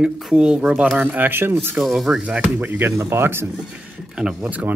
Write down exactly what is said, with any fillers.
Cool robot arm action. Let's go over exactly what you get in the box and kind of what's going on.